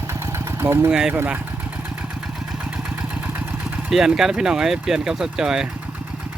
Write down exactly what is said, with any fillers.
บ่เมื่อยเพิ่นว่าเปลี่ยนกันพี่น้องไอ้เปลี่ยนกับสจอย